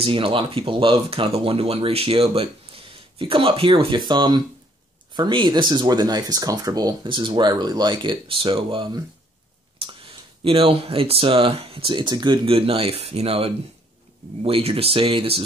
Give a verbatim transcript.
and a lot of people love kind of the one-to-one ratio, but if you come up here with your thumb, for me, this is where the knife is comfortable. This is where I really like it. So, um, you know, it's, uh, it's, it's a good, good knife. You know, I'd wager to say this is